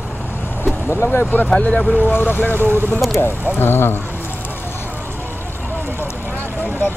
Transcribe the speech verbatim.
मतलब क्या पूरा खा ले जाए फिर वो रख लेगा तो मतलब क्या है। हाँ